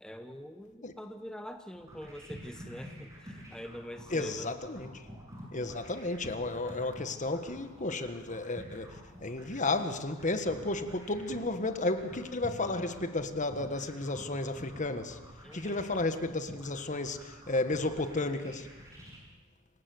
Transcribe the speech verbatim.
É o, o tal do vira-latinho, como você disse, né? Ainda mais cedo. Exatamente. Exatamente. É uma, é uma questão que, poxa, é, é, é inviável. Você não pensa, poxa, com todo o desenvolvimento. Aí, o que, que ele vai falar a respeito das, da, das civilizações africanas? O que, que ele vai falar a respeito das civilizações é, mesopotâmicas?